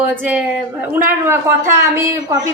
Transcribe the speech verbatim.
যে উনার কথা আমি কপি